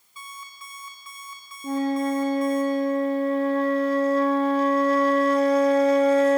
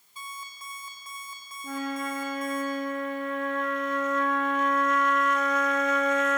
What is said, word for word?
(no speech)